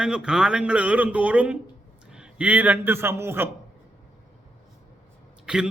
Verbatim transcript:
കാലങ്ങൾ ഏറും തോറും ഈ രണ്ട് സമൂഹം